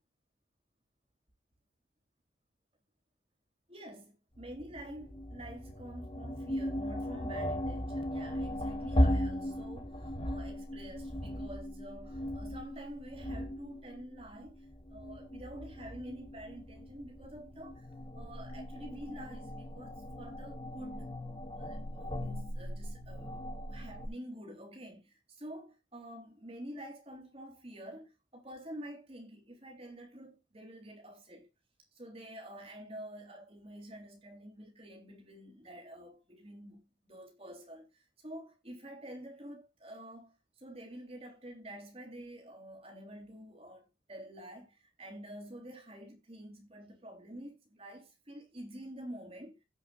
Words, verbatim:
Yes, many life lives comes from fear, not from bad intention. Yeah, exactly. I also uh, expressed because uh, uh, sometimes we have to tell lie uh, without having any bad intention because of the uh, actually we lies because for the good uh, uh, means uh, just uh, happening good. Okay, so um, many lies comes from fear. A person might think if I tell the truth, they will get upset, so they uh, and uh, uh, misunderstanding will create between that uh, between those person. So if I tell the truth, uh, so they will get upset, that's why they uh, unable to uh, tell lie, and uh, so they hide things. But the problem is lies feel easy in the moment,